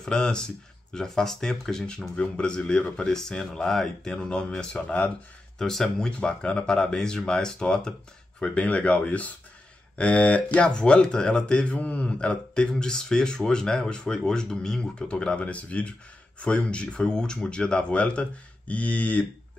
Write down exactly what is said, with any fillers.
France, já faz tempo que a gente não vê um brasileiro aparecendo lá e tendo o nome mencionado, então isso é muito bacana, parabéns demais, Tota, foi bem legal isso. É, e a Vuelta, ela teve, um, ela teve um desfecho hoje, né? Hoje foi hoje domingo que eu tô gravando esse vídeo, foi, um dia, foi o último dia da Vuelta, e